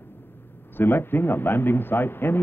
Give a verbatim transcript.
Selecting a landing site any